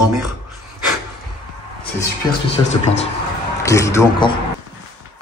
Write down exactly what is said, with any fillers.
dormir. C'est super spécial cette plante. Les rideaux encore.